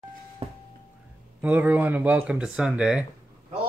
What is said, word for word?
Hello everyone and welcome to Sunday.